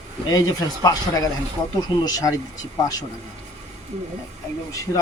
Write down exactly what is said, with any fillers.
এই যে ফ্রেন্ডস পাঁচশো টাকা দেখেন কত সুন্দর শাড়ি দিচ্ছি পাঁচশো টাকা একদম সেরা